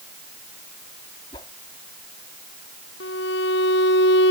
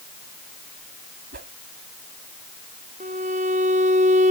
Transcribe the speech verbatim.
(no speech)